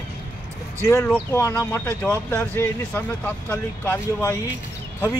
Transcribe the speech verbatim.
જે લોકો આના માટે જવાબદાર છે એની સામે તાત્કાલિક કાર્યવાહી થવી